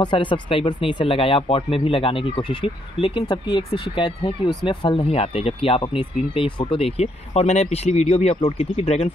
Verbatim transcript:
बहुत सारे सब्सक्राइबर्स ने इसे लगाया, पॉट में भी लगाने की कोशिश की, लेकिन सबकी एक सी शिकायत है कि उसमें फल नहीं आते। जबकि आप अपनी स्क्रीन पे ये फ़ोटो देखिए, और मैंने पिछली वीडियो भी अपलोड की थी कि ड्रैगन